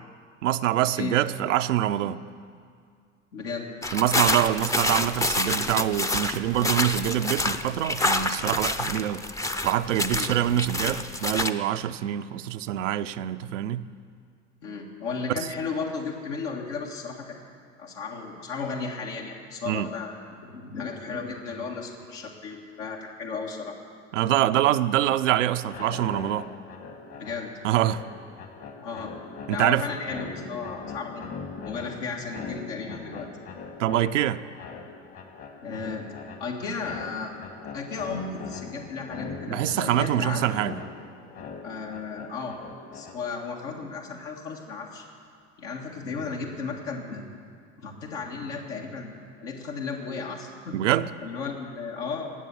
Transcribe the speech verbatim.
مصنع بس السجاد في العاشر من رمضان. بجد المصنع ده المصنع ده عامل السجاد بتاعه، كنا شايلين برضه منه سجاد البيت من فتره، كان الصراحه لا جميل قوي، وحتى جدتي شاريه منه سجاد بقاله عشر سنين خمستاشر سنه عايش يعني، انت فاهمني؟ امم هو اللي كان بس حلو برضه جبت منه قبل كده، بس الصراحه كانت اسعاره اسعاره غاليه حاليا يعني، بس هو امم بقى حاجاته حلوه جدا، اللي هو الناس بتشرب فيه، ده كان حلو قوي الصراحه. انا ده ده القصد ده اللي قصدي عليه اصلا في العاشر من رمضان. بجد اه اه لا انت هو عارف. فعلا حلو، بس هو اسعاره مبالغ فيها سنتين تقريبا دلوقتي. طب ايكيا آه، ايكيا آه، ايكيا اه السجاد لها حاجات كده، بحس بس خاماتهم مش احسن بتاعها حاجه. اه آه، بس هو هو خامته مش احسن حاجه خالص في العفش. يعني انا فاكر تقريبا انا جبت مكتب حطيت عليه اللاب تقريبا، لقيته خد اللاب وقع اصلا. بجد اللي هو ال- اه